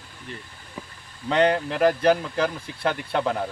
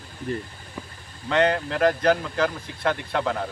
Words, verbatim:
जी। मैं मेरा जन्म कर्म शिक्षा दीक्षा बनारस।